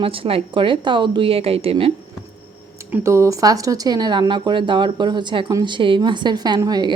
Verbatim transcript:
মাছ like করে, তাও দুই এক আইটেমে। তো ফার্স্ট হচ্ছে এনে রান্না করে দেওয়ার পর হচ্ছে এখন সেই মাছের ফ্যান হয়ে গেছে।